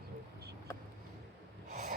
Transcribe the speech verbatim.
(no speech)